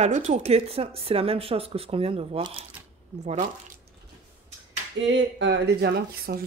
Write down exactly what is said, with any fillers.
Le toolkit, c'est la même chose que ce qu'on vient de voir. Voilà. Et euh, les diamants qui sont juste